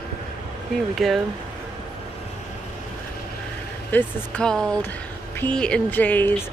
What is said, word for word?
Here we go. This is called P and J's